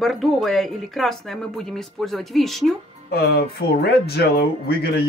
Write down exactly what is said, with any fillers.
Бордовая или красная мы будем использовать вишню. Uh, for red jello, we're gonna